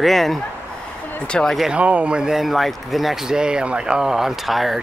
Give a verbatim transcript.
in until I get home, and then like the next day I'm like, oh, I'm tired.